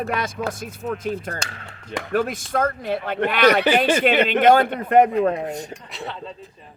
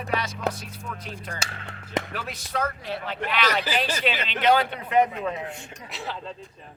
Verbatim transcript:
Basketball seats fourteen tournament. Yeah. They'll be starting it like now, like Thanksgiving, and going through February. That did sound